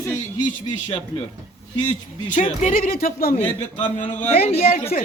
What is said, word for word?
Hiçbir iş yapmıyor. Hiçbir şey yapmıyor. Çöpleri bile toplamıyor. Ne bir kamyonu var. Her yer çöp.